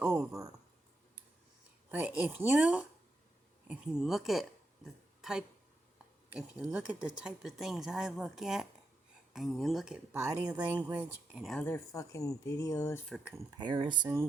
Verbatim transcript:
over. But if you, if you look at the type, if you look at the type of things I look at, and you look at body language and other fucking videos for comparisons,